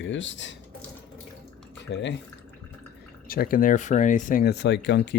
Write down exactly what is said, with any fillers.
used. Okay. Checking there for anything that's like gunky